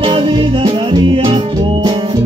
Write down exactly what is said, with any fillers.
La vida daría por